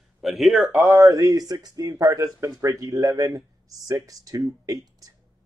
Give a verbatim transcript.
But here are the sixteen participants, break eleven, six to eight.